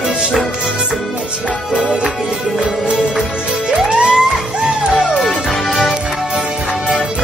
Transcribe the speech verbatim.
(no speech)